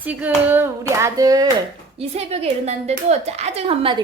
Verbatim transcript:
지금 우리 아들 이 새벽에 일어났는데도 짜증 한마디